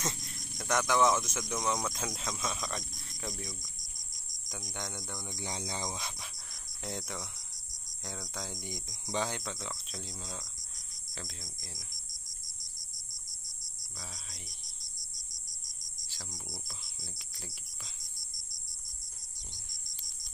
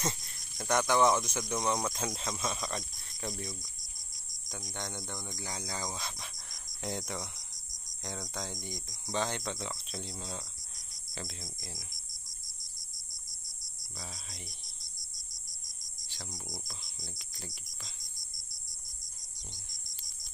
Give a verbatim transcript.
Natatawa ako doon sa doon mga matanda mga kabiyog. Tanda na daw naglalawa pa. Eto, meron tayo dito. Bahay pa to actually mga kabiyog. Yan. Bahay. Isang buo pa. Malagkit-lagkit pa. Yan.